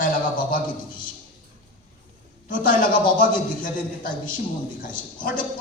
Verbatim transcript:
তাই লাগা বাবাকে দেখিছে তো তাই লাগা বাবাকে দেখে দেন তাই বেশি মন দেখাইছে ঘটে